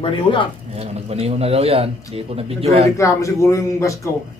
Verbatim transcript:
Baniho yan. Ayan, nagbaniho na daw yan. Hindi ko na video. Nagre-reklamo siguro yung Basko.